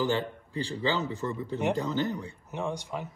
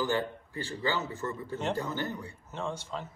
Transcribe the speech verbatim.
that piece of ground before we put them yep. down anyway. No, that's fine.